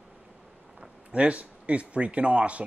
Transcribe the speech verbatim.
This is freaking awesome.